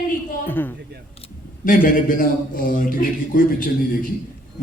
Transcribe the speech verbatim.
नहीं, मैंने बिना टिकट की कोई पिक्चर नहीं देखी।